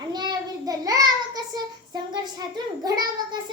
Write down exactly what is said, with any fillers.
अन्यायाविरुद्ध लढावं कसं, संघर्षातून घडावं कसं.